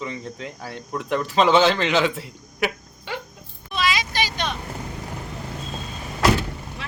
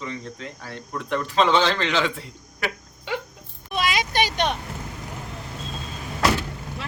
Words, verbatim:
करून घेतोय आणि पुढचा व्हिडिओ तुम्हाला बघायला मिळणारच आहे. आहेत काय तो